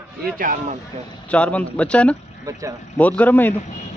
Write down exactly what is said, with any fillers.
ये चार मंथ का। चार मंथ बच्चा है ना? बच्चा। बहुत गर्म है ये तो।